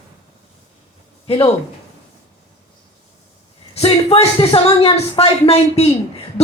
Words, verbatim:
Hello? So in First Thessalonians five nineteen,